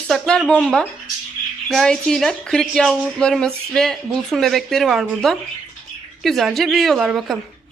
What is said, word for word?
Fıstıklar bomba. Gayet iyiler. Kırık yavrularımız ve Bulut'un bebekleri var burada. Güzelce büyüyorlar bakalım.